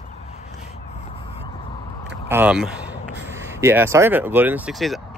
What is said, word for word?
Um, yeah, sorry I haven't uploaded in six days.